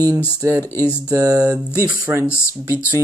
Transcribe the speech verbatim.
means that is the difference between